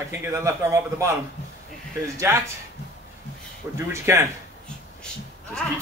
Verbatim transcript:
I can't get that left arm up at the bottom. If it's jacked, but do what you can. Just keep